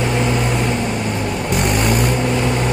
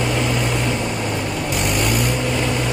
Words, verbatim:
(no speech)